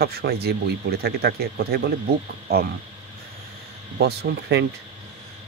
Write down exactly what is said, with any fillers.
সবসময় যে বই পড়ে থাকে তাকে এক কথায় বলে বুক অম। বসম ফ্রেন্ড,